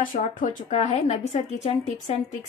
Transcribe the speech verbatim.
Short हो चुका है। नबीसत किचन टिप्स एंड ट्रिक्स